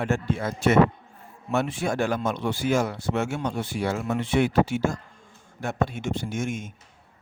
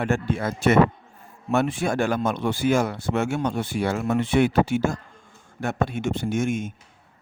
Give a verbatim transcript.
adat di Aceh. Manusia adalah makhluk sosial. Sebagai makhluk sosial, manusia itu tidak dapat hidup sendiri.